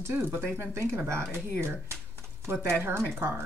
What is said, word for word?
do, but they've been thinking about it here with that Hermit card.